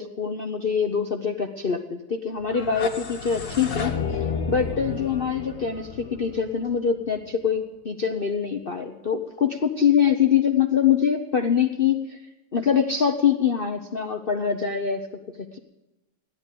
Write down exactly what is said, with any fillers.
School में मुझे ये दो सब्जेक्ट अच्छे लगते थे। ठीक है, हमारी बायो की टीचर अच्छी थी, बट जो हमारे जो केमिस्ट्री की टीचर थे ना, मुझे उतने अच्छे कोई टीचर मिल नहीं पाए। तो कुछ कुछ चीजें ऐसी थी जो मतलब मुझे पढ़ने की मतलब इच्छा थी कि हाँ इसमें और पढ़ा जाए या इसका कुछ अच्छा